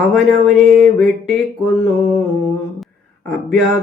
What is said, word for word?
അവനവനെ വെട്ടിക്കൊന്നു. അഭ്യാ